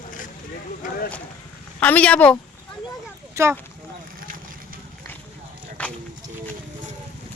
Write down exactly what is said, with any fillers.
আমি যাব চ।